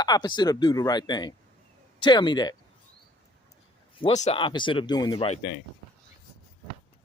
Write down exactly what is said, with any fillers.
opposite of do the right thing? Tell me that. What's the opposite of doing the right thing?